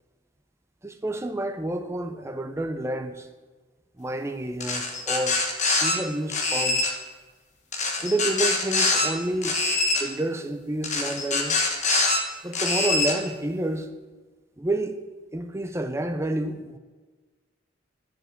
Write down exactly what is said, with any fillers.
This person might work on abandoned lands, mining areas, or even used farms. Today people think only builders increase land value, but tomorrow land healers will increase the land value